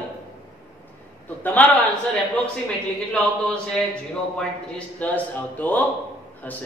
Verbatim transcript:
તો તમારો answer approximately કેટલો આવતો હશે? ઝીરો પોઈન્ટ ત્રીસ દસ આવતો હશે.